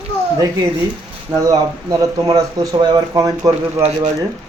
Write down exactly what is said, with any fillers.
দেখিয়ে দিই, না তো আপনারা তোমরা তো সবাই আবার কমেন্ট করবে বাজে বাজে।